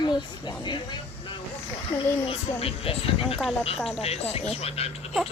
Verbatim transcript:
Malinis yan. Malinis yan. Ang kalat-kalat na eh.